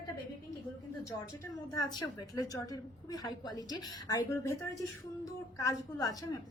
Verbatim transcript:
একটা baby pink, এগুলো কিন্তু জর্জেটের মধ্যে আছে, ওয়েটলেস জর্জেট, খুবই হাই কোয়ালিটির। আর এগুলোর ভেতরে যে সুন্দর কাজগুলো আছে আমি